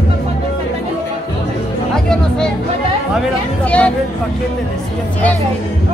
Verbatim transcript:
Ah, yo no sé. A ver, amiga, pagué el paquete de cien.